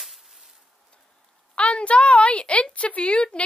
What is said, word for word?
And I interviewed